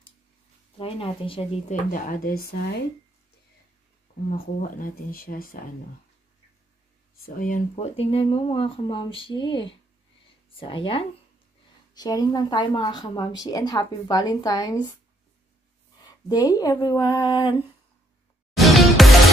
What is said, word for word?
Try natin siya dito in the other side. Kung makuha natin siya sa ano. So, ayan po. Tingnan mo mga kamamshi. So, ayan. Sharing lang tayo mga kamamshi. And happy Valentine's Day, everyone!